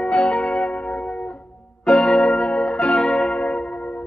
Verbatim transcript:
(no speech)